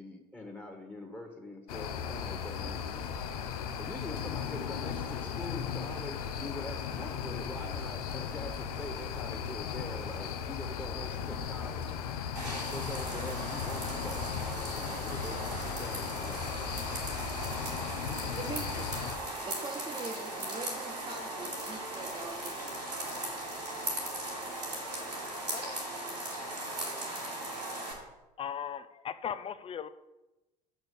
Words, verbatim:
in and out of the university and stuff. But usually when somebody gets done next to the school, you can always do whatever you want with it. Well, I know like at Jackson State, that's how they do it there. Like, you really don't want to go to college. Go go wherever you want to go. The question is, what do you find with people um, Um, I thought mostly of